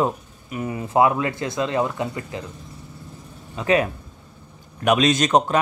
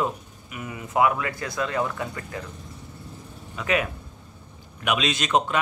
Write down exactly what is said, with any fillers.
Formulate చేశారు, ఎవరు కనిపెట్టారు? Okay, WG కొక్రాన్